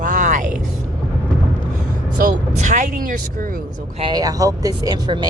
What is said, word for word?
drive. So tighten your screws, okay? I hope this information